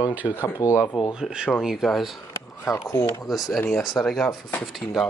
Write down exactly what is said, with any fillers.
Going to a couple levels, showing you guys how cool this N E S that I got for fifteen dollars.